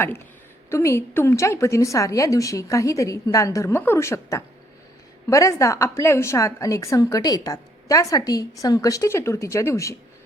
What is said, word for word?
तुम्ही तुमच्या ऐपतीनुसार या दिवशी काहीतरी दानधर्म करू शकता. बऱ्याचदा आपल्या आयुष्यात अनेक संकटे येतात. त्यासाठी संकष्टी चतुर्थीच्या दिवशी